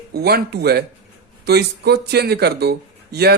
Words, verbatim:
one two है तो इसको चेंज कर दो या